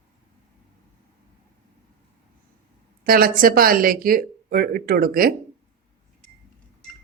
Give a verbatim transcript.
തിളച്ച പാലിലേക്ക് ഇട്ട് കൊടുക്കുക.